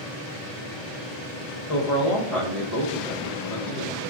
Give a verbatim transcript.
So for a long time, they both have been